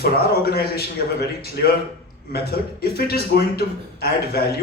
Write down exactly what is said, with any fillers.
For our organization, we have a very clear method. If it is going to add value